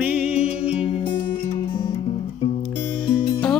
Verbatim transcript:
me.